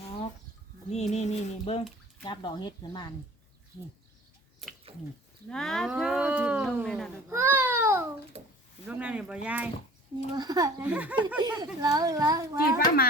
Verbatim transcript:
อ๋อนี่นี่นี่นี่เบิ้งจับดอกเฮ็ดขึ้นมานี่นี่นี่นะเธอถึงลงเลยนะเด็กลงนั่นนี่บ่ยายนี่ว่าล้างล้างล้างจีบป้ามา